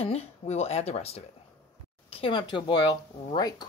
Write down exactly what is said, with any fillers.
Then we will add the rest of it. Came up to a boil right quick.